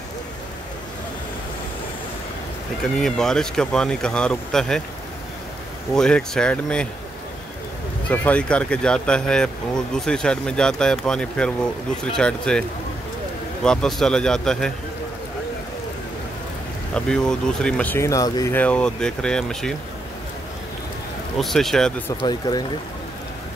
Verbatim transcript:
लेकिन ये बारिश का पानी कहाँ रुकता है, वो एक साइड में सफाई करके जाता है, वो दूसरी साइड में जाता है पानी, फिर वो दूसरी साइड से वापस चला जाता है। अभी वो दूसरी मशीन आ गई है, वो देख रहे हैं मशीन, उससे शायद सफाई करेंगे।